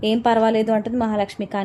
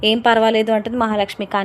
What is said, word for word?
ఏం పర్వాలేదు అంటుంది మహాలక్ష్మి.